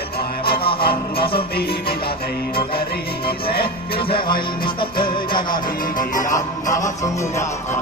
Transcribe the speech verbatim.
Vaevaga Harras on viivillä neidolle riise, kyllä se valmistaa töitä ja riihi antavat suujaa.